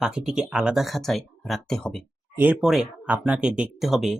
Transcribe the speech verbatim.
পাখিটিকে আলাদা খাঁচায় রাখতে হবে। এরপরে আপনাকে দেখতে হবে